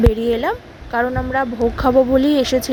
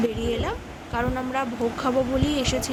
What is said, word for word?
বেরিয়ে এলাম, কারণ আমরা ভোগ খাবো বলেই এসেছি।